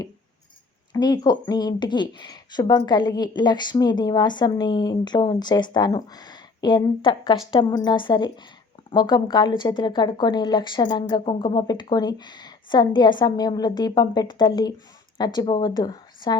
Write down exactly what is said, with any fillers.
నీకు నీ ఇంటికి శుభం కలిగి లక్ష్మీ నివాసం నీ ఇంట్లో ఉంచేస్తాను. ఎంత కష్టం ఉన్నా సరే ముఖం కాళ్ళు చేతులు కడుక్కొని లక్షణంగా కుంకుమ పెట్టుకొని సంధ్యా సమయంలో దీపం పెట్టి తల్లి మర్చిపోవద్దు.